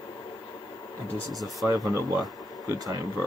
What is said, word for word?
And this is a five hundred watt good time inverter.